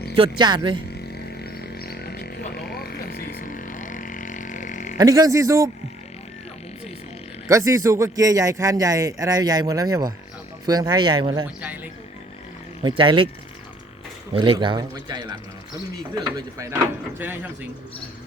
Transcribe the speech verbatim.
จดจาดเว้ยอันนี้เครื่องสี่สูบก็สี่สูบก็เกียร์ใหญ่คันใหญ่อะไรใหญ่หมดแล้วใช่ป่ะเฟืองท้ายใหญ่หมดแล้วหัวใจเล็กหัวใจเล็กไม่เล็กแล้วหัวใจหลักเราถ้าไม่มีเครื่องเลยจะไปได้ใช่ไหมช่างสิง